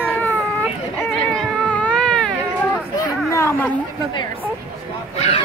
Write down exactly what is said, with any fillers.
No, Mommy.